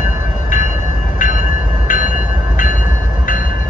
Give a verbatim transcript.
(no speech)